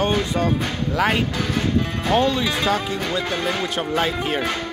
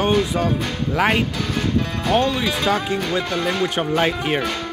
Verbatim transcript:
of light, always talking with the language of light here.